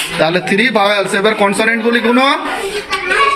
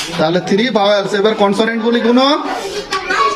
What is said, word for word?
তাহলে থ্রি পাওয়া যাচ্ছে। এবার কনসোনেন্ট গুলি গুনো।